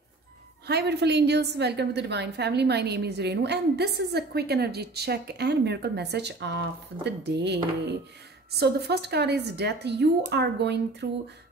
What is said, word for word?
Hi beautiful angels, welcome to the Divine Family. My name is Renu and this is a quick energy check and miracle message of the day. So the first card is Death. You are going through